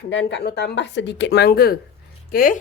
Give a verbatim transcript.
Dan Kak Nur tambah sedikit mangga. Okey.